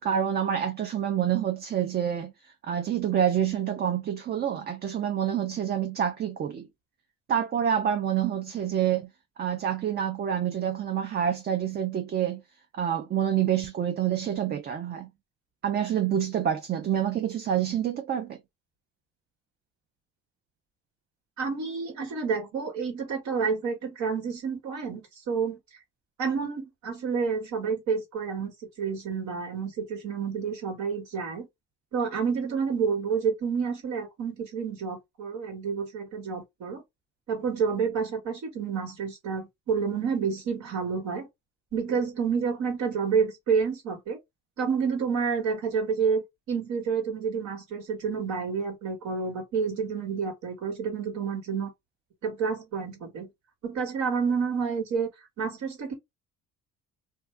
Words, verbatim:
কারণ আমার একটা সময় মনে হচ্ছে যে আ যেহেতু গ্র্যাজুয়েশনটা কমপ্লিট হলো, একটা সময় মনে হচ্ছে যে আমি চাকরি করি। তারপরে আবার মনে হচ্ছে যে আ চাকরি না করে আমি যদি এখন আমার হায়ার স্টাডিজ এর দিকে আ মনোনিবেশ করি তাহলে সেটা বেটার হয়। আমি আসলে বুঝতে পারছি না। তুমি আমাকে কিছু সাজেশন দিতে পারবে? আমি আসলে দেখো, এইটা তো একটা লাইফের একটা ট্রানজিশন পয়েন্ট। সো এমন আসলে সবাই ফেস করে এমন সিচুয়েশন, বা এমন সিচুয়েশনের মধ্যে দিয়ে সবাই যায়। তো আমি যেটা তোমাকে বলবো যে তুমি আসলে এখন কিছুদিন জব করো, এক দুই বছর একটা জব করো। তারপর জবের পাশাপাশি তুমি মাস্টার্সটা করলে মনে হয় বেশি ভালো হয়। বিকজ তুমি যখন একটা জবের এক্সপিরিয়েন্স হবে, তখন কিন্তু তোমার দেখা যাবে যে ইন ফিউচারে তুমি যদি মাস্টার্স এর জন্য বাইরে অ্যাপ্লাই করো বা পিএইচডির জন্য যদি অ্যাপ্লাই করো, সেটা কিন্তু তোমার জন্য একটা প্লাস পয়েন্ট হবে। তো তাছাড়া আমার মনে হয় যে মাস্টার্সটা